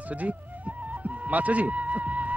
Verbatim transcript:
master जी, master जी,